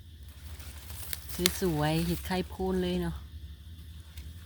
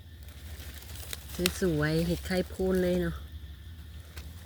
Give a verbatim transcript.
สวยๆเห็ดไข่พูนเลยเนาะ